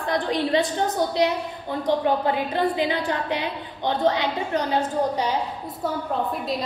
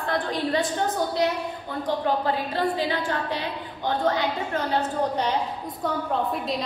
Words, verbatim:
जो इन्वेस्टर्स होते हैं उनको प्रॉपर रिटर्न्स देना चाहते हैं और जो एंटरप्रेन्योर्स जो होता है उसको हम प्रॉफिट देना